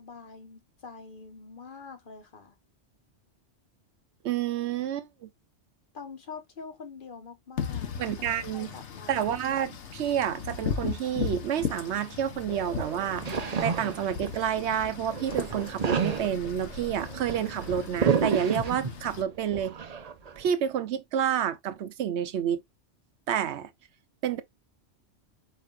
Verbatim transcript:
บายใจมากเลยค่ะอืมต้องชอบเที่ยวคนเดียวมากเหมือนกันๆไม่ค่อยแบบนั้นแต่ว่าพี่อะจะเป็นคนที่ไม่สามารถเที่ยวคนเดียวแบบว่าไปต่างจังหวัดใกล้ๆได้เพราะว่าพี่เป็นคนขับรถไม่เป็นแล้วพี่อะเคยเรียนขับรถนะแต่อย่าเรียกว่าขับรถเป็นเลยพี่เป็นคนที่กล้ากับทุกสิ่งในชีวิตแต่เป็น